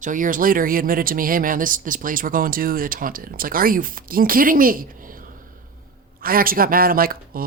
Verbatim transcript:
So years later, he admitted to me, hey man, this, this place we're going to, it's haunted. It's like, are you fucking kidding me? I actually got mad. I'm like, oh.